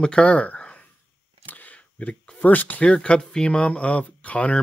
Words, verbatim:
Makar. We had a first clear-cut female of Connor